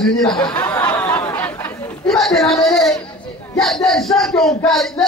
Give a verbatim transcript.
Il y a des gens qui ont gagné.